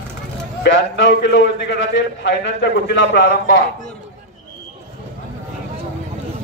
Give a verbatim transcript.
ब्याण्णव किलो वजनी गटातील फायनलच्या कुस्तीला प्रारंभ।